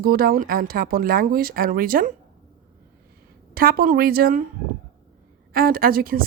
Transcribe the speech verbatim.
Go down and tap on language and region. Tap on region, and as you can